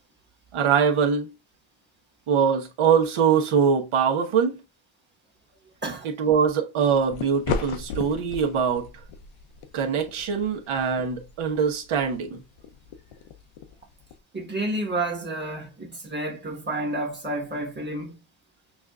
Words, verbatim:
Arrival was also so powerful. It was a beautiful story about connection and understanding. It really was. Uh, it's rare to find a sci-fi film